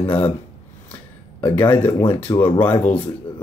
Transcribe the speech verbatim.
And, uh, a guy that went to a Rivals